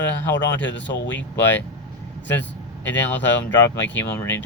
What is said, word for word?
held on to this whole week, but since it didn't look like I'm dropping my chemo or anything